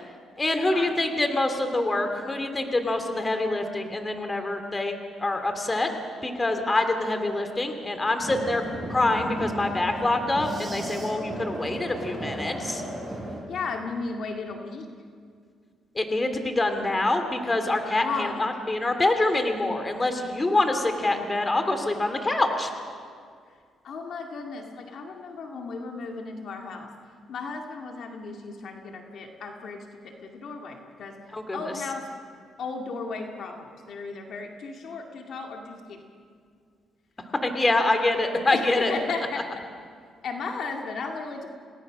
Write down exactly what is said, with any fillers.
And who do you think did most of the work? Who do you think did most of the heavy lifting? And then whenever they are upset because I did the heavy lifting and I'm sitting there crying because my back locked up, and they say, well, you could have waited a few minutes. Yeah, you mean waited a week? It needed to be done now because our cat wow. cannot be in our bedroom anymore. Unless you want a sick cat in bed, I'll go sleep on the couch. Oh my goodness. Like, I remember when we were moving into our house, my husband was having issues trying to get our fit, our fridge to fit through the doorway because oh, old house, old doorway problems. They're either very too short, too tall, or too skinny. Yeah, I get it. I get it. And my husband, I literally took